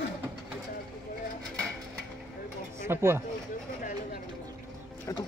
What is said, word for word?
सापुआ